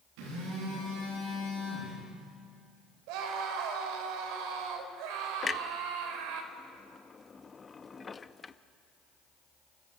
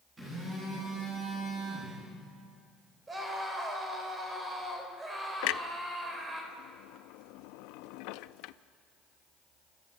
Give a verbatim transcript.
(no speech)